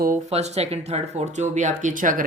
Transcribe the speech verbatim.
तो first second third fourth जो भी आपकी इच्छा करें